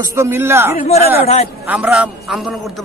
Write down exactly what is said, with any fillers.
মিল্লা আমরা আন্দোলন করতে